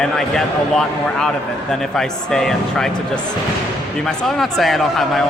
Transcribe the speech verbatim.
and I get a lot more out of it than if I stay and try to just be myself. I'm not saying I don't have my own